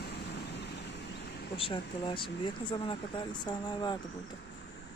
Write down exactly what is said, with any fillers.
boşalttılar şimdi. Yakın zamana kadar insanlar vardı burada.